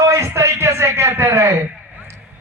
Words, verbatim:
इस तरीके से कहते रहे।